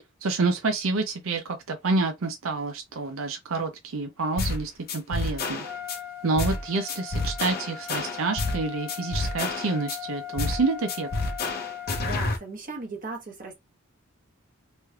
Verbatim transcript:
Слушай, ну спасибо, теперь как-то понятно стало, что даже короткие паузы действительно полезны. Но вот если сочетать их с растяжкой или физической активностью, это усилит эффект? Да, совмещая медитацию с